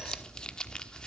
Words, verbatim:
(no speech)